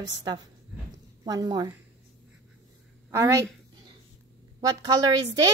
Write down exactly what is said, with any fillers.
stuff. One more. All right. What color is this?